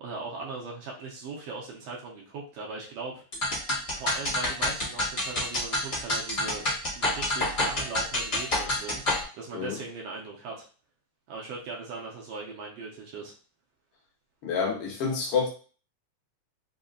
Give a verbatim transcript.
oder auch andere Sachen. Ich habe nicht so viel aus dem Zeitraum geguckt, aber ich glaube, vor allem, weil die meisten aus dem Zeitraum, die man geguckt hat, diese richtig langlaufenden Medien sind, dass man mhm. deswegen den Eindruck hat. Aber ich würde gerne sagen, dass das so allgemeingültig ist. Ja, ich finde es trotzdem